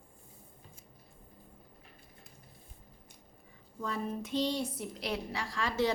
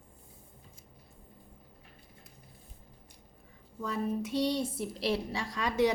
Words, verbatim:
วันที่สิบเอ็ดนะคะเดือน